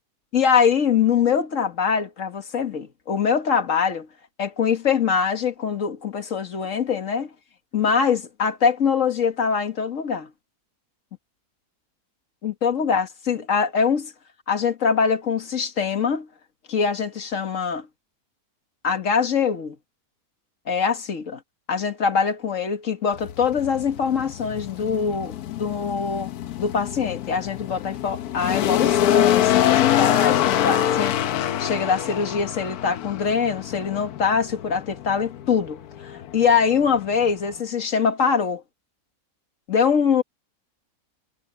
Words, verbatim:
E aí, no meu trabalho, para você ver, o meu trabalho é com enfermagem, com, do- com pessoas doentes, né? Mas a tecnologia está lá em todo lugar. Em todo lugar. Se, a, é um, a gente trabalha com um sistema que a gente chama H G U, é a sigla. A gente trabalha com ele que bota todas as informações do, do, do paciente. A gente bota a, a evolução, se o paciente chega da cirurgia, se ele está com dreno, se ele não está, se o curativo está ali, tudo. E aí, uma vez, esse sistema parou. Deu um.